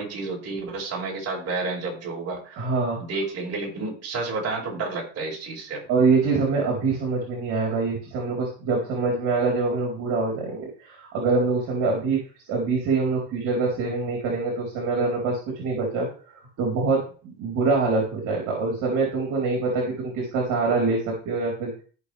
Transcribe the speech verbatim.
चीज होती है कि बस समय के साथ बह रहे हैं, जब जो होगा हाँ। देख लेंगे, लेकिन सच बताएं तो डर लगता है इस चीज से। और ये चीज़ हमें अभी समझ में नहीं आएगा, ये चीज़ हम लोग को जब समझ में आएगा जब हम लोग बूढ़ा हो जाएँगे। अगर हम लोग उस समय अभी अभी से ही हम लोग फ्यूचर का सेविंग नहीं करेंगे तो उस समय अगर हमारे पास कुछ नहीं बचा, तो बहुत बुरा हालत हो जाएगा और उस समय तुमको नहीं पता कि तुम किसका सहारा ले सकते हो या फिर